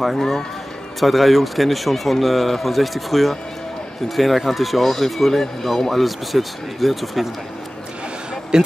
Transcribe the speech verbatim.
Eingenommen. Zwei, drei Jungs kenne ich schon von, äh, von sechzig früher. Den Trainer kannte ich ja auch, den Frühling. Darum alles bis jetzt sehr zufrieden.